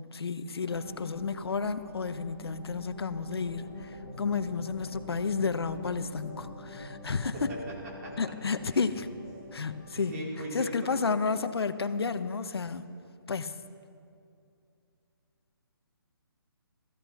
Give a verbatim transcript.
si, si las cosas mejoran o definitivamente nos acabamos de ir, como decimos en nuestro país, de rabo para el estanco. Sí, sí. Sí, pues, sí, es que el pasado no lo vas a poder cambiar, ¿no? O sea, pues